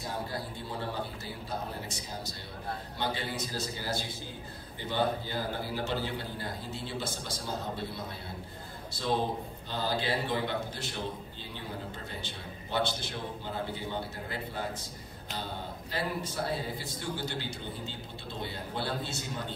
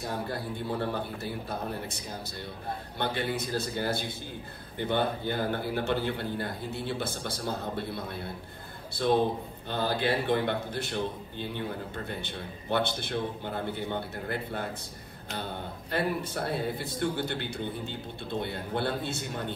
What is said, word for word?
scam ka, hindi mo na makita yung tao na nag-scam sa'yo. Magaling sila sa ganyan, as you see. Diba? Yan, naparoon nyo kanina. Hindi nyo basta-basta makahabol yung mga yan. So, uh, again, going back to the show, yun yung ano, prevention. Watch the show, marami kayong makikita ng red flags. Uh, and sa, if it's too good to be true, hindi po totoo yan. Walang easy money.